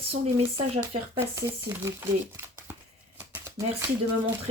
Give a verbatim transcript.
Quels sont les messages à faire passer, s'il vous plaît? Merci de me montrer